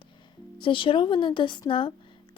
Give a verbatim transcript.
Зачарована до сна